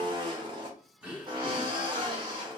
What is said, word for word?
(no speech)